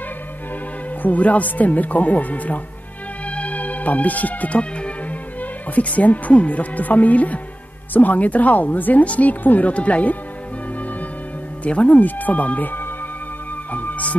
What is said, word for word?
Koret av stemmer kom ovenfra. Bambi kikket opp og fikk se en pungrottefamilie som hang etter halene sine, slik pungrotte pleier. Det var noe nytt for Bambi. Han